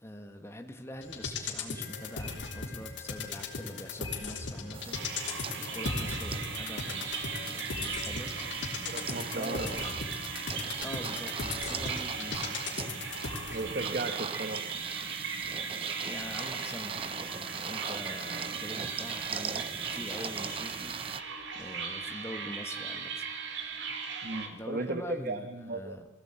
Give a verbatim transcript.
أه بحب في الأهلي، بس بصراحة مش متابع آخر فترة بسبب العك اللي بيحصل في مصر عامة. الكورة في مصر بقت حاجة مش حلوة. ف اه بالظبط خصوصا وشجعت الصراحة. يعني عامل حسام انت كده مقطع حلقات كتير أوي بنشوفه آه، في الدوري المصري عامة. طب انت دوريات بقى بتشجع ال-